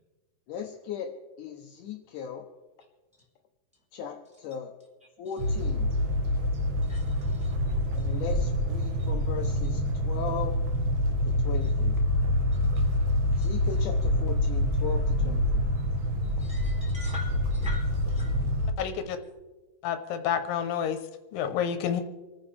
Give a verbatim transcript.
Let's get Ezekiel chapter fourteen. And let's read from verses twelve to twenty-three. Ezekiel chapter fourteen, twelve to twenty-three. You could just up the background noise where you can